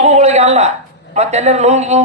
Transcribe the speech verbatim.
ಅಲ್ಲ ಮತ್ತೆಲ್ಲ ನುಂಗಿ